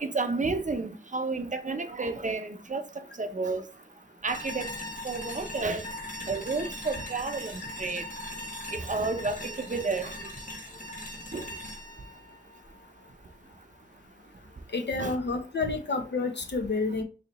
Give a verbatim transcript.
It's amazing how interconnected their infrastructure was. Aqueducts for water, uh, roads for travel and trade. It all worked together. It a holistic approach to building